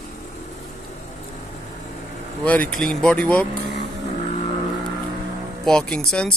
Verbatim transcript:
Very clean bodywork, parking sensor.